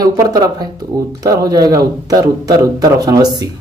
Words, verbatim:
ऊपर तरफ है तो उत्तर हो जाएगा Uttar Uttar Uttar option number C.